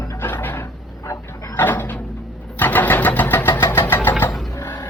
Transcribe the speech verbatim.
(no speech)